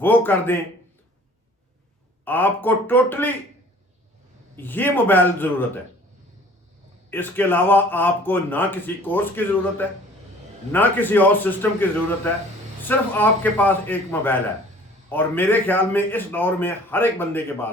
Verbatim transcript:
वो कर दें। आपको टोटली ये मोबाइल ज़रूरत है, इसके अलावा आपको ना किसी कोर्स की ज़रूरत है, ना किसी और सिस्टम की ज़रूरत है, सिर्फ आपके पास एक मोबाइल है। और मेरे ख्याल में इस दौर में हर एक बंदे के पास